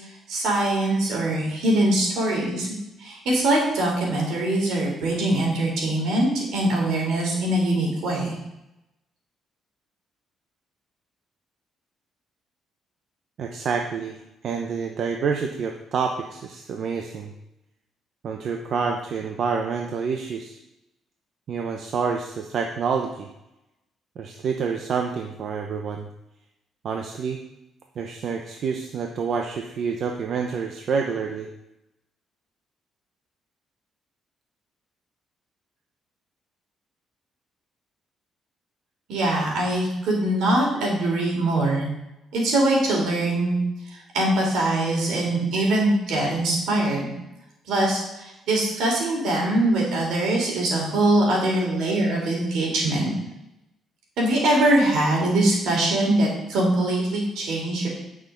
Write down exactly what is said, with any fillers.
science, or hidden stories. It's like documentaries are bridging entertainment and awareness in a unique way. Exactly, and the diversity of topics is amazing, from true crime to environmental issues, human stories to technology. There's literally something for everyone. Honestly, there's no excuse not to watch a few documentaries regularly. Yeah, I could not agree more. It's a way to learn, empathize, and even get inspired. Plus, discussing them with others is a whole other layer of engagement. Have you ever had a discussion that completely changed